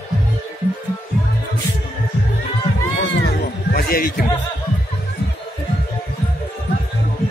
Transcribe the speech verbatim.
Можно назвать? Музей викингов.